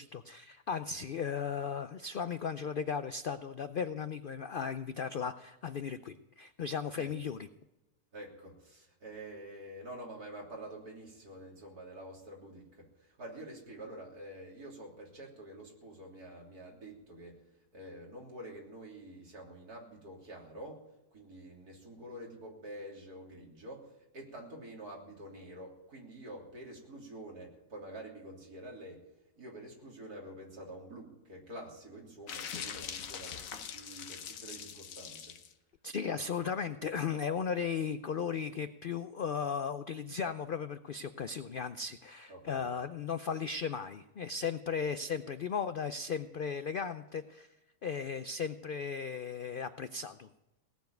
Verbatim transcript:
Anzi, eh, il suo amico Angelo De Caro è stato davvero un amico a invitarla a venire qui. Noi siamo fra i migliori. Ecco, eh, no, no, ma mi ha parlato benissimo, insomma, della vostra boutique. Guardi, io le spiego, allora, eh, io so per certo che lo sposo mi ha, mi ha detto che eh, non vuole che noi siamo in abito chiaro, quindi nessun colore tipo beige o grigio, e tantomeno abito nero. Quindi io per esclusione, poi magari mi consiglierà lei, io per esclusione avevo pensato a un blu, che è classico, insomma, che funziona per tutti- per tutte le circostanze. Sì, assolutamente, è uno dei colori che più eh, utilizziamo proprio per queste occasioni, anzi, Ok. eh, non fallisce mai, è sempre, è sempre di moda, è sempre elegante, è sempre apprezzato.